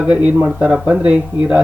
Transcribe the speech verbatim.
ಏನು ಮಾಡ್ತಾರಪ್ಪ ಅಂದ್ರೆ ಈ